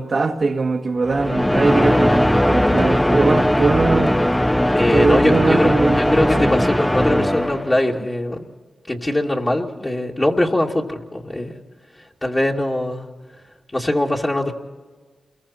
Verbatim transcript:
contaste y como que por dar eh, no, yo, yo, creo, yo creo que te pasó con otra persona de Outlier, eh, que en Chile es normal, eh, los hombres juegan fútbol, eh, tal vez no, no sé cómo pasará en otros